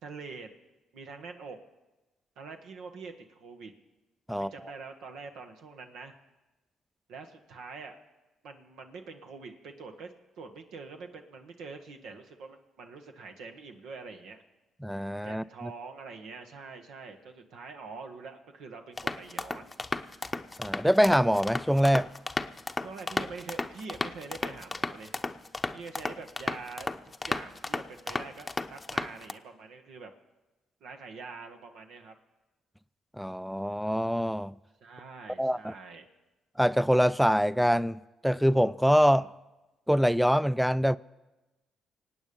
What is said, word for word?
ทะเลดมีทั้งแน่นอกตอนแรกพี่นึกว่าพี่จะติดโควิดอ๋อพี่จำได้แล้วตอนแรกตอนช่วงนั้นนะแล้วสุดท้ายอ่ะมันมันไม่เป็นโควิดไปตรวจก็ตรวจไม่เจอก็ไม่เป็นมันไม่เจอสักทีแต่รู้สึกว่ามันมันรู้สึกหายใจไม่อิ่มด้วยอะไรอย่างเงี้ยอ่แน่นาท้องอะไรอย่างเงี้ยใช่ใช่จนสุดท้ายอ๋อรู้แล้วก็คือเราเป็นกรดไหลย้อนอ่าได้ไปหาหมอไหมช่วงแรกช่วงแรกพี่ยังไม่เคยพี่ยังไม่เคยได้ไปหาหมอเลยพี่ก็ใช้แบบยาทุกอย่างที่มันเป็นไปได้ก็ทักมาอะไรอย่างเงี้ยประมาณนี้ก็คือแบบร้านขายยาลงประมาณเนี้ยครับอ๋อใช่ใช่อาจจะคนละสายกัน แต่คือผมก็กดไหลย้อนเหมือนกันแต่